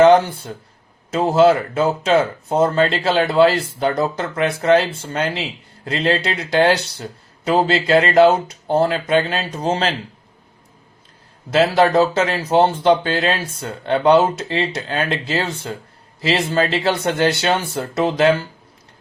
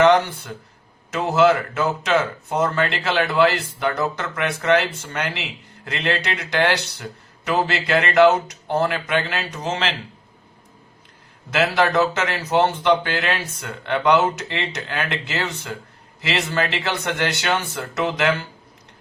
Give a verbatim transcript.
Terms to her doctor for medical advice. The doctor prescribes many related tests to be carried out on a pregnant woman. Then the doctor informs the parents about it and gives his medical suggestions to them.